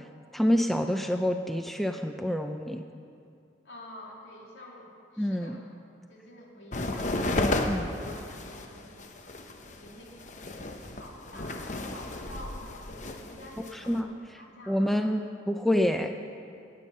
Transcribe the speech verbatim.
他们小的时候的确很不容易。啊，对，像是嗯的，这真的回忆起来就觉得嗯年纪好大，好骄傲啊，应该哦，是吗？很少这样子。我们不会耶。